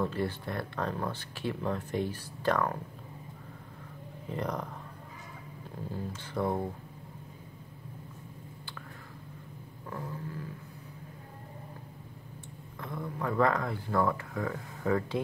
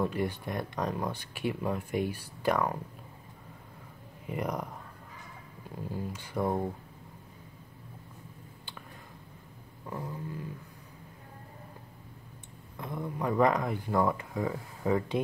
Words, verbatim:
Is that I must keep my face down. Yeah. Mm, so um, uh, my right eye is not hurt, hurting.